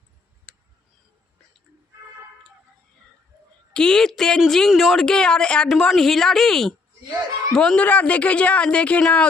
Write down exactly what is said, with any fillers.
কি তেনজিং নোরগে আর Edmund Hillary? বন্ধুরা দেখে যা দেখে নাও